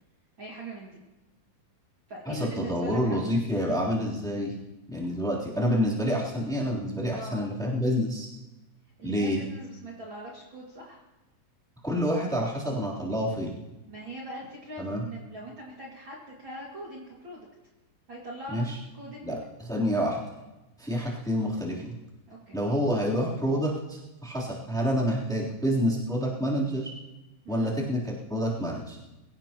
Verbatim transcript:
حسب فالتنسيق تطوره حاجة الوظيفي هيبقى عامل ازاي. يعني دلوقتي انا بالنسبه لي احسن ايه؟ انا بالنسبه لي احسن اللي فاهم بيزنس. اللي فاهم ليه؟ بيزنس بس ما يطلعلكش كود، صح؟ كل واحد على حسب انا هطلعه فين. ما هي بقى الفكرة تمام. ان لو انت محتاج حد ككودينج كبرودكت هيطلع لك ماشي. كودينج. لا، ثانيه واحده، في حاجتين مختلفين. اوكي. لو هو هيروح برودكت، حسب هل انا محتاج بيزنس برودكت مانجر ولا مم. تكنيكال برودكت مانجر.